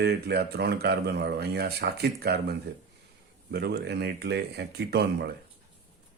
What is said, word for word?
એટલે આ ત્રણ કાર્બન વાળો અહીંયા શાખિત કાર્બન છે, બરોબર, એને એટલે કીટોન મળે.